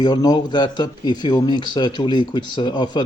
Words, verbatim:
We all know that if you mix uh, two liquids uh, of